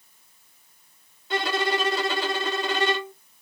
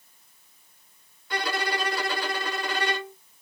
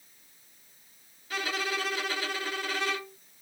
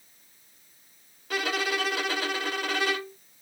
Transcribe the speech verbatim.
(no speech)